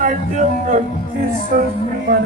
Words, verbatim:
I don't know this is